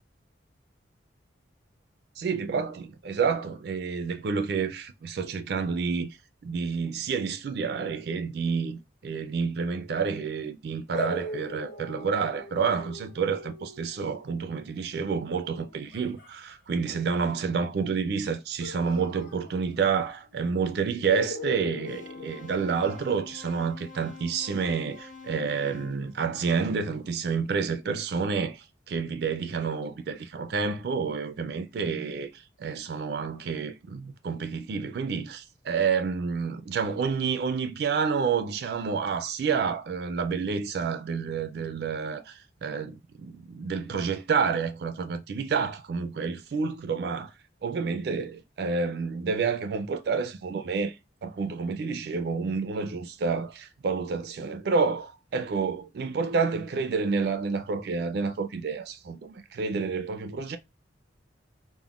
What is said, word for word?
Sì, più pratica, esatto, ed è quello che f- sto cercando di, di- sia di studiare che di, eh, di implementare, che di imparare per, per lavorare, però è anche un settore al tempo stesso, appunto, come ti dicevo, molto competitivo. Quindi se da, una- se da un punto di vista ci sono molte opportunità e molte richieste, e, e dall'altro ci sono anche tantissime ehm, aziende, tantissime imprese e persone che vi dedicano, vi dedicano tempo e ovviamente eh, sono anche mh, competitive. Quindi ehm, diciamo, ogni, ogni piano diciamo, ha sia eh, la bellezza del, del, eh, del progettare ecco, la propria attività, che comunque è il fulcro, ma ovviamente ehm, deve anche comportare, secondo me, appunto, come ti dicevo, un- una giusta valutazione. Però ecco, l'importante è credere nella, nella propria, nella propria idea, secondo me, credere nel proprio progetto